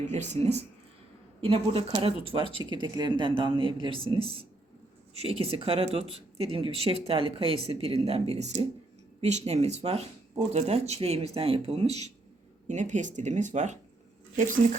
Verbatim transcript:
Bilirsiniz. Yine burada karadut var. Çekirdeklerinden de anlayabilirsiniz. Şu ikisi karadut. Dediğim gibi şeftali, kayısı birinden birisi. Vişnemiz var. Burada da çileğimizden yapılmış yine pestilimiz var. Hepsini